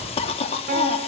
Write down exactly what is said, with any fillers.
(no speech)